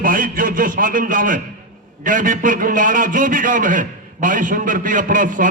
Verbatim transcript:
भाई जो जो साधन जावे गैबी पर गुंडारा जो भी काम है भाई सुंदरती अपना